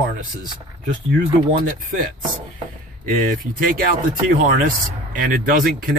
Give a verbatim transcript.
harnesses. Just use the one that fits. If you take out the T-harness and it doesn't connect